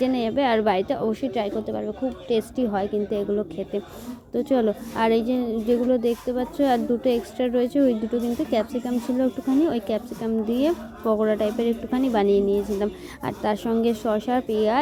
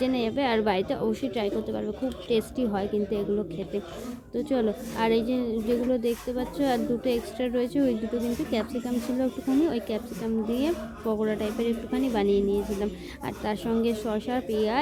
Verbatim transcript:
জেনে যাবে আর বাড়িতে অবশ্যই ট্রাই করতে পারবে, খুব টেস্টি হয় কিন্তু এগুলো খেতে। তো চলো, আর এই যে যেগুলো দেখতে পাচ্ছ আর দুটো এক্সট্রা রয়েছে, ওই দুটো কিন্তু ক্যাপসিকাম ছিল একটুখানি, ওই ক্যাপসিকাম দিয়ে পকোড়া টাইপের একটুখানি বানিয়ে নিয়েছিলাম। আর তার সঙ্গে শসা, পেঁয়াজ